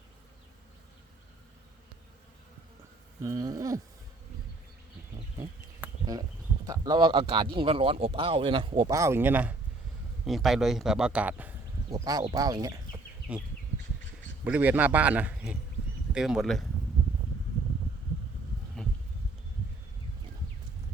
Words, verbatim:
อืมแล้วอากาศยิ่งร้อนอบอ้าวเลยนะอบอ้าวอย่างเงี้ยนะนี่ไปเลยแบบอากาศอบอ้าวอบอ้าวอย่างเงี้ยนี่บริเวณหน้าบ้านนะเต็มหมดเลย